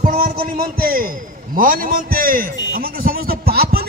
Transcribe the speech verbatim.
आपण निमंते म निमंते आम समस्त पाप